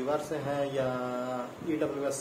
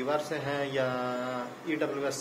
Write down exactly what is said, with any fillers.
से हैं या ईडब्ल्यूएस